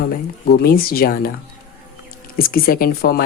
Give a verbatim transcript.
है, वो मीन्स जाना। इसकी सेकंड फॉर्म